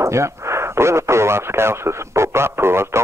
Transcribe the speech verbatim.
Yeah. Liverpool has Scousers, but Blackpool has